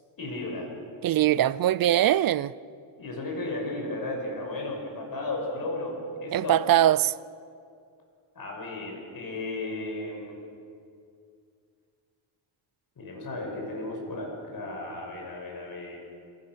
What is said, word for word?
Y Libra. Y Libra, muy bien. Y eso que creía que Libra era de tierra. Bueno, empatados, uno a uno. Listo. Empatados. A ver, em, miremos a ver qué tenemos por acá. A ver, a ver, a ver.